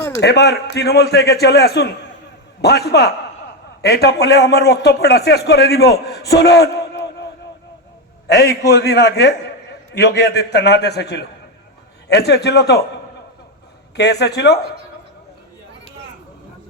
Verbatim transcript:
এবার তৃণমূল থেকে চলে আসুন ভাজপা। এটা বলে আমার বক্তব্যটা শেষ করে দিব। শুনুন, এই কদিন আগে যোগী আদিত্যনাথ এসেছিল এসেছিল তো কে এসেছিল?